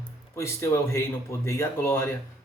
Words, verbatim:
pois teu é o reino, o poder e a glória,